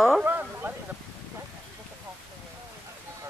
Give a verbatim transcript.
Oh.